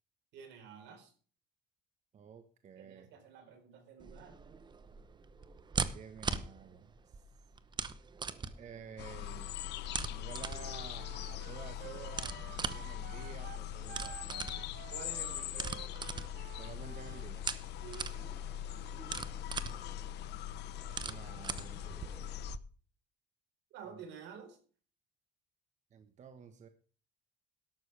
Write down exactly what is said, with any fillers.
¿Tiene alas? Ok. Tenías que hacer la pregunta celular. Tiene alas. Eh, vuela a todas horas, en el día, o ¿Cuál es el día? solamente en el día. Claro, tiene alas. Entonces,